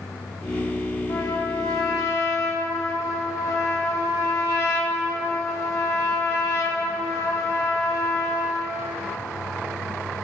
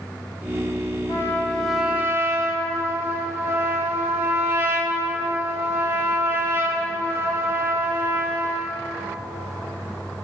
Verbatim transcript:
(no speech)